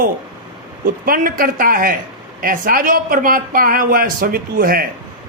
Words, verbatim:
उत्पन्न करता है, ऐसा जो परमात्मा है वह सवितु है।